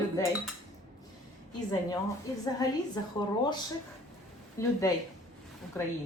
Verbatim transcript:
людей. І за нього, і взагалі за хороших людей в Україні.